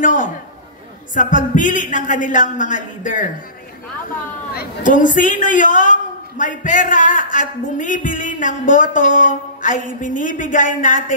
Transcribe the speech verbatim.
No, sa pagpili ng kanilang mga leader. Kung sino yung may pera at bumibili ng boto ay ibinibigay natin